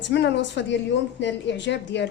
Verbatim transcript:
نتمنى الوصفه ديال اليوم تنال الاعجاب ديالكم.